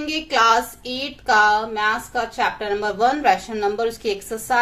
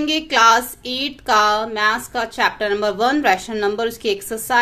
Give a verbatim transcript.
class eight का maths का chapter number one, rational number, उसकी एक्सरसाइज